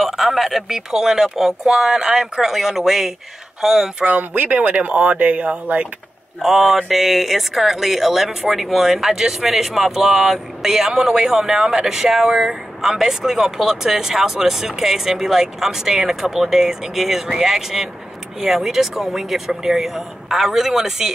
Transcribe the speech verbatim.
I'm about to be pulling up on Quan. I am currently on the way home from, we've been with them all day, y'all. Like, all day. It's currently eleven forty-one. I just finished my vlog. But yeah, I'm on the way home now. I'm at the shower. I'm basically gonna pull up to his house with a suitcase and be like, I'm staying a couple of days and get his reaction. Yeah, we just gonna wing it from there, y'all. I really want to see